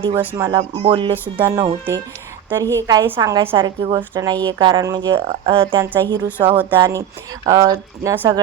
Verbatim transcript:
दिवस मला बोललेसुद्धा नव्हते. तर हे काही सांगायसारखी गोष्ट नाही आहे, कारण म्हणजे त्यांचा हिरुस्वा होता आणि सगळं